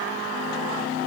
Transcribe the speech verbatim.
(no speech)